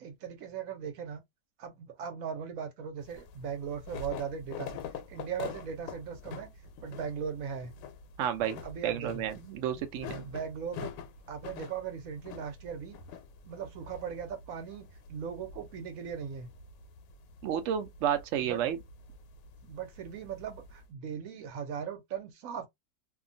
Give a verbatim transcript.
एक तरीके से अगर देखें ना, अब आप नॉर्मली बात करो, जैसे बैंगलोर से बहुत ज्यादा डेटा सेंटर, इंडिया में से डेटा सेंटर्स कम है बट बैंगलोर में है। हाँ भाई, बैंगलोर में है, दो से तीन है। बैंगलोर आपने देखा होगा रिसेंटली लास्ट ईयर भी मतलब सूखा पड़ गया था, पानी लोगों को पीने के लिए नहीं है। वो तो बात सही है बट भाई। बट फिर भी मतलब डेली हजारों टन साफ